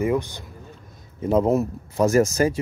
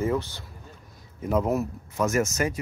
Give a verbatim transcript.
Deus. E nós vamos fazer a cento